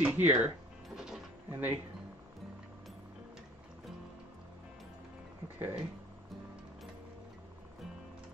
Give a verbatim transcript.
see here, and they, okay.